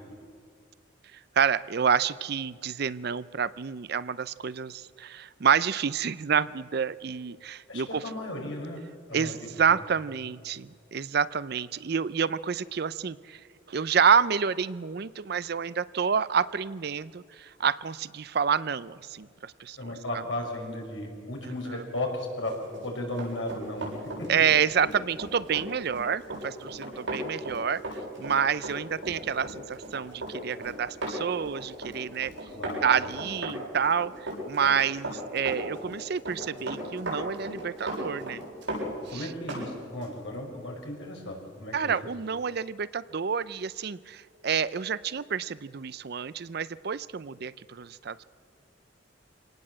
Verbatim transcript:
Cara, eu acho que dizer não pra mim é uma das coisas mais difíceis na vida e e Acho eu que é para conf a maioria, né, para a maioria das pessoas. exatamente, exatamente. E eu e é uma coisa que eu, assim, eu já melhorei muito, mas eu ainda tô aprendendo a conseguir falar não, assim, para as Tá pessoas, naquela sabe. fase ainda de últimos retoques para poder dominar o não. É, exatamente. Eu tô bem melhor, confesso pra você que eu tô bem melhor, mas eu ainda tenho aquela sensação de querer agradar as pessoas, de querer, né, estar Claro. ali e tal, mas, eh, eu comecei a perceber que o não ele é libertador, né. Como é que é isso? Conta, agora eu agora fiquei interessado. Como é que é Cara, isso o aí? não ele é libertador e, assim, eh, eu já tinha percebido isso antes, mas depois que eu mudei aqui para os Estados